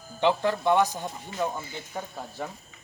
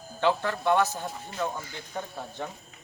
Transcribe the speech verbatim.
doctor बाबा साहब भीमराव अंबेडकर का जन्म